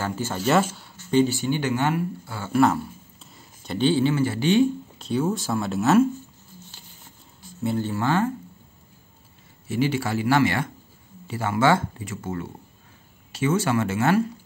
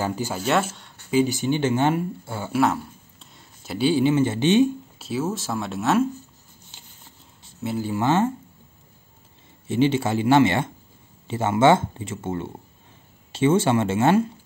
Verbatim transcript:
Ganti saja P di sini dengan e, enam. Jadi ini menjadi Q sama dengan min lima, ini dikali enam ya, ditambah tujuh puluh. Q sama dengan